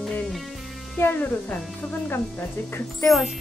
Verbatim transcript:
는 히알루론산 수분 감싸지 극대화시킵니다.